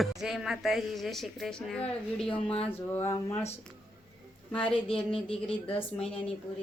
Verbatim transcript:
જય માતાજી, જય શ્રી કૃષ્ણ. વિડીયોમાં જોવા મળશે મારી દેરની દીકરી દસ મહિનાની પૂરી